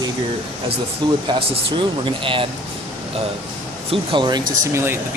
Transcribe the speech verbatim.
behavior as the fluid passes through, and we're going to add uh, food coloring to simulate the